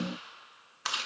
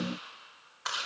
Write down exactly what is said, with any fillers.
(no speech)